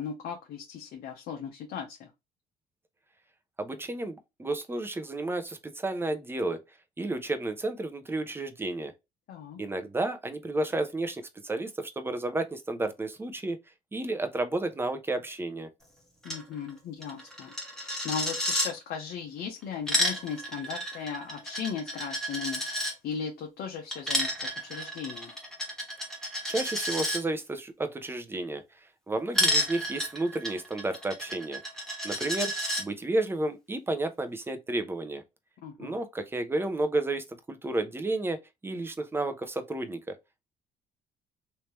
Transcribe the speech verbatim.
Ну, как вести себя в сложных ситуациях? Обучением госслужащих занимаются специальные отделы или учебные центры внутри учреждения. Так. Иногда они приглашают внешних специалистов, чтобы разобрать нестандартные случаи или отработать навыки общения. Мгм. Ясно. Ну, а вот еще скажи, есть ли обязательные стандарты общения с гражданами? Или тут тоже все зависит от учреждения? Чаще всего все зависит от ш- от учреждения. Во многих из них есть внутренние стандарты общения. Например, быть вежливым и понятно объяснять требования. Ага. Но, как я и говорил, многое зависит от культуры отделения и личных навыков сотрудника.